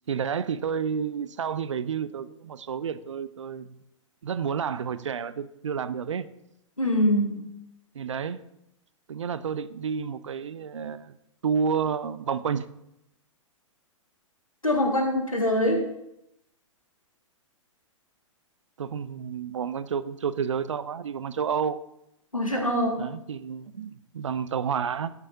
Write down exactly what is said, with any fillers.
thì đấy thì tôi sau khi về hưu tôi có một số việc tôi tôi rất muốn làm từ hồi trẻ và tôi chưa làm được ấy. Ừ. Thì đấy, tự nhiên là tôi định đi một cái uh, tour vòng quanh tour vòng quanh thế giới. Tôi không vòng quanh châu châu thế giới to quá, đi vòng quanh châu Âu. Vòng châu Âu. Đấy, thì bằng tàu hỏa.